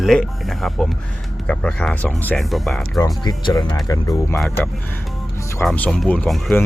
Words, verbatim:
เละนะครับผมกับราคา สองแสน กว่าบาทลองพิจารณากันดูมากับความสมบูรณ์ของเครื่อง